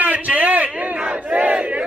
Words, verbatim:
என்னாச்சு?